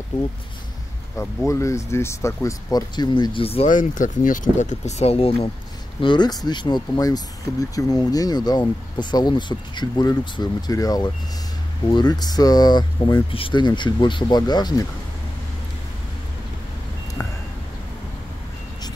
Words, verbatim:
Тут более здесь такой спортивный дизайн, как внешне, так и по салону. Но эр икс лично, вот по моему субъективному мнению, да, он по салону все-таки чуть более люксовые материалы. У эр икс, по моим впечатлениям, чуть больше багажник.